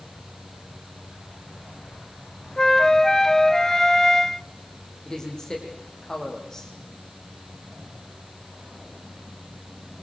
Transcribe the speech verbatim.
It is insipid, colorless.